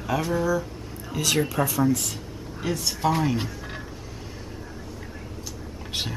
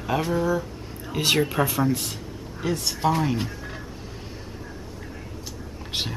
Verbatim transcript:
Whatever is your preference is fine.